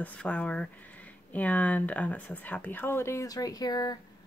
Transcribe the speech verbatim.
this flower. And um, it says Happy Holidays right here.